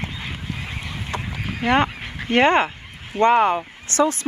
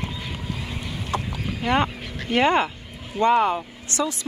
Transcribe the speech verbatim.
Ja, yeah. Wow, so small.